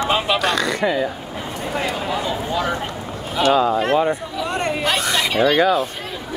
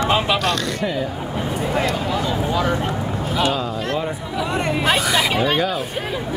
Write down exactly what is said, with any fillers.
Bum, bum, bum. Yeah. Water. Ah, water. There we go.